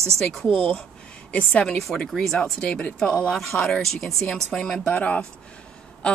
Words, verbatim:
to stay cool. It's seventy-four degrees out today, but it felt a lot hotter. As you can see, I'm sweating my butt off.